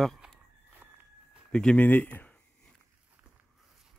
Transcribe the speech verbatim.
Det giver mening.